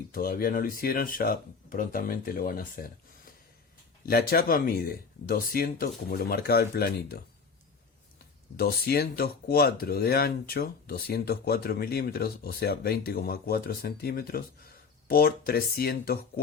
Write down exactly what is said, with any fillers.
todavía no lo hicieron, ya prontamente lo van a hacer. La chapa mide doscientos, como lo marcaba el planito, doscientos cuatro de ancho, doscientos cuatro milímetros, o sea veinte coma cuatro centímetros, por trescientos cuatro